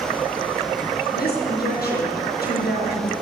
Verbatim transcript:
This injection turned out